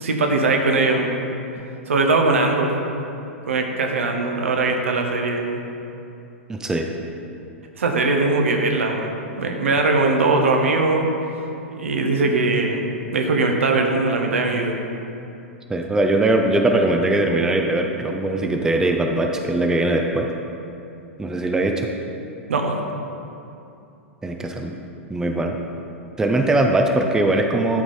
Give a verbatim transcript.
simpatizar con ellos. Sobre todo con Andor, con el que hace Andor, ahora que está la serie. Sí. Esa serie tengo que verla, me, me la recomendó otro amigo y dice que me dijo que me estaba perdiendo la mitad de mi vida. Sí, o sea, yo te, yo te recomendé que terminarais de ver Clone Wars y que te veréis Bad Batch, que es la que viene después. No sé si lo has hecho. No. Tienes que hacerlo. Muy bueno. Realmente Bad Batch porque igual es como